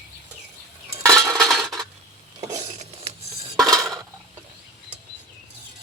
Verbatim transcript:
(no speech)